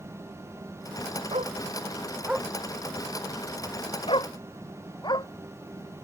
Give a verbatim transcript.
(no speech)